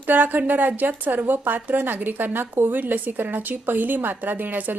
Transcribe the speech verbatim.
उत्तराखंड राज्यात सर्व पात्र नागरिकांना कोविड लसीकरणाची पहिली मात्रा देण्याचे